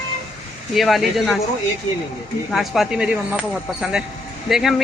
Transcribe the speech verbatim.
ये वाली जो नाश एक ये लेंगे, नाशपाती मेरी मम्मा को बहुत पसंद है। देखें